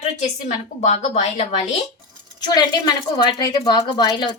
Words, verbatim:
Water వచ్చేసి మనకు బాగా బాయిల్ అవ్వాలి. చూడండి మనకు వాటర్ అయితే బాగా బాయిల్ అవుతుంది.